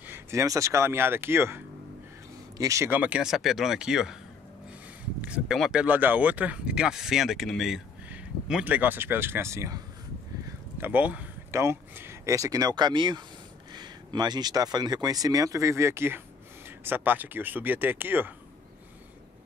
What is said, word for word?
Fizemos essa escalaminhada aqui, ó. E chegamos aqui nessa pedrona aqui, ó. É uma pedra do lado da outra e tem uma fenda aqui no meio. Muito legal essas pedras que tem assim, ó. Tá bom? Então, esse aqui não é o caminho, mas a gente está fazendo reconhecimento e veio ver aqui essa parte aqui. Eu subi até aqui, ó.